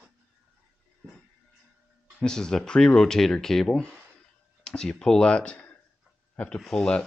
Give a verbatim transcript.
This is the pre-rotator cable. So you pull that, have to pull that